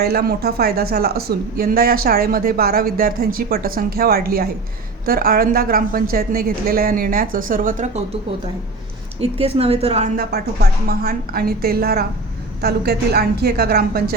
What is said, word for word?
शाळेला मोठा फायदा झाला असून यंदा या शाळेमध्ये बारा विद्यार्थ्यांची पटसंख्या वाढली आहे. तर आळंदा ग्रामपंचायतने घेतलेल्या या निर्णयाचं सर्वत्र कौतुक होत आहे. इतकेच नव्हे तर आळंदा पाठोपाठ महान आणि तेल्हारा तालुक्यातील आणखी एका ग्रामपंचायत